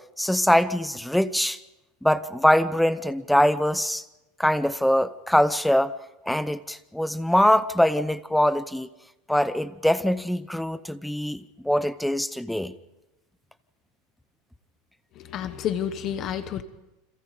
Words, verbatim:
society's rich but vibrant and diverse kind of a culture, and it was marked by inequality, but it definitely grew to be what it is today. Absolutely, I totally